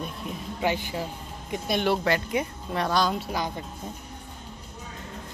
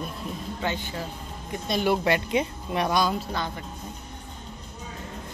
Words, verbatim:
देखिए प्राइस कितने लोग बैठ के मैं आराम से नहा सकती हूँ।